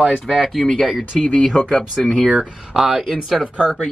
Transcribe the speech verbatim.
Vacuum, you got your T V hookups in here. Uh, instead of carpet,